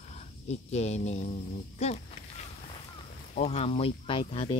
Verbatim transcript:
イケメンくん。ご飯もいっぱい食べ